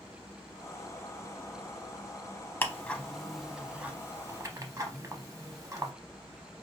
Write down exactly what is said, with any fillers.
(no speech)